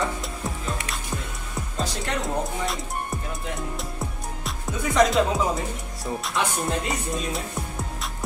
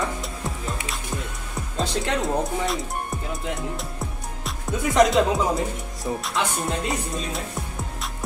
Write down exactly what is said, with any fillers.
Eu achei que era o óculos, mas eu não tô errando. No Free Fire tu é bom pelo menos? Sou. Assume, é desde né?